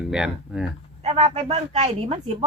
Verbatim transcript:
แม่นแต่ว่าไปเบิ่งไก่นี่มันสิ